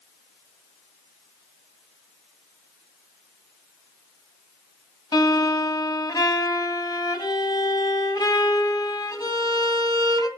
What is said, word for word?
(no speech)